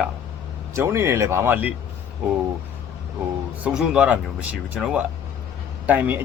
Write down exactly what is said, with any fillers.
ကျွန်တော်နေနေလဲဘာမှလိဟိုဟိုဆုံးရှုံးသွားတာမျိုးမရှိဘူးကျွန်တော်ကတိုင်မင်